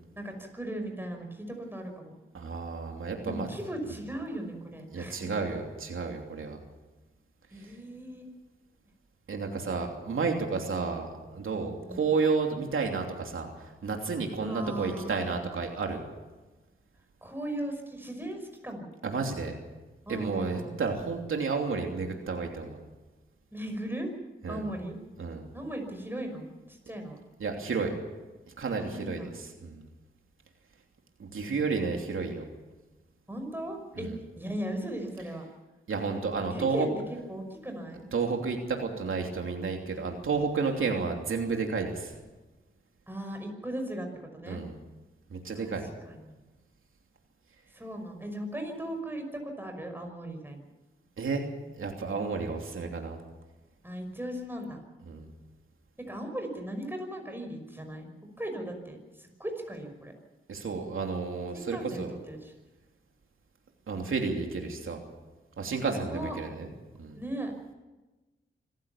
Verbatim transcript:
なんか作るみたいなの聞いたことあるかも。ああ、まあやっぱま、規模違うよねこれ。いや違うよ違うよこれは。えなんかさ、舞とかさ、どう紅葉見たいなとかさ、夏にこんなとこ行きたいなとかある？紅葉好き、自然好きかも。あ、マジで？え、もう言ったら本当に青森巡った方がいいと思う。巡る？青森？うん。青森って広いの？ちっちゃいの？いや、広い。かなり広いです。うん、岐阜よりね、広いよ。本当？え、いやいや、嘘でしょ、それは。いや、本当、あの、東北、結構大きくない？東北行ったことない人みんな言うけど、あの東北の県は全部でかいです。ああ、一個ずつがってことね。うん。めっちゃでかい。そうなの。え、じゃあ他に東北行ったことある？青森以外に。え、やっぱ青森がおすすめかな。あ、一押しなんだ。うん。てか青森って何かとなんかいい立地じゃない？北海道だってすっごい近いよこれ。え、そう、あのー、それこそあのフェリーで行けるしさ、あ、新幹線でも行けるね。うん、ねえ。